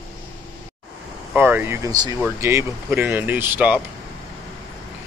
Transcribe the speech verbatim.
Alright, you can see where Gabe put in a new stop.